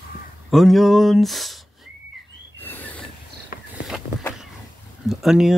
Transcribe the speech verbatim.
Onions. The onions.